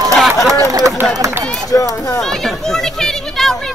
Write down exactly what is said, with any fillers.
Aaron wasn't that be too strong, huh? Are you fornicating without